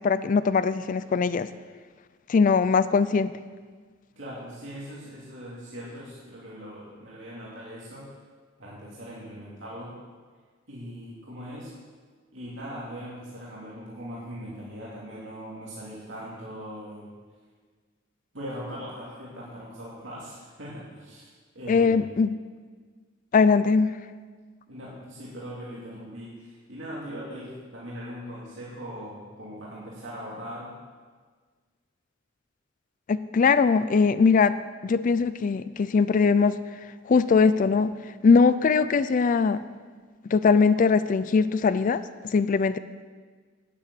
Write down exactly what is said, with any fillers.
para no tomar decisiones con ellas, sino más consciente. Claro, sí, eso es, eso es cierto, es- yo creo que lo- me lo voy a anotar eso para empezar a implementarlo. Y cómo es, y nada, voy a empezar a cambiar un poco más mi mentalidad también, no, no salir tanto. Voy a romper las tarjetas para usarlas más. Eh, Eh, adelante. no, sí, perdón que te interrumpí. Y nada, te iba a pedir también algún consejo como para empezar a ahorrar. Eh, Claro, eh, mira, yo pienso que, que siempre debemos justo esto, ¿no? No creo que sea totalmente restringir tus salidas, simplemente